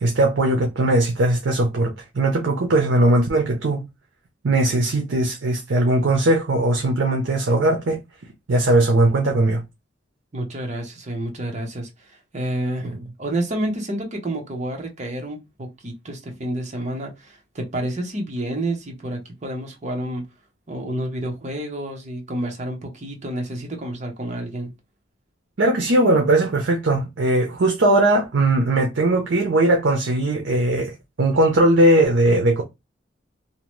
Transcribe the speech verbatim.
este apoyo que tú necesitas, este soporte. Y no te preocupes, en el momento en el que tú necesites este, algún consejo o simplemente desahogarte, ya sabes, o buen cuenta conmigo. Muchas gracias, oye, muchas gracias. Eh, honestamente siento que como que voy a recaer un poquito este fin de semana. ¿Te parece si vienes y por aquí podemos jugar un- o- unos videojuegos y conversar un poquito? Necesito conversar con alguien. Claro que sí, bueno, me parece perfecto. Eh, justo ahora mm, me tengo que ir, voy a ir a conseguir eh, un control de, de, de